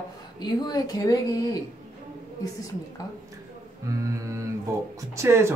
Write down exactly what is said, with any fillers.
이후에 계획이 있으십니까? 음, 뭐 구체적